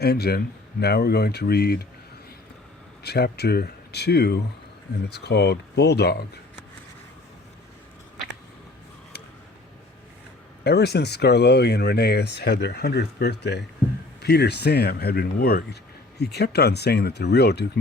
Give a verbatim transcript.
engine. Now we're going to read chapter two, and it's called Bulldog. Ever since Scarloey and Rheneas had their hundredth birthday, Peter Sam had been worried. He kept on saying that the real Duke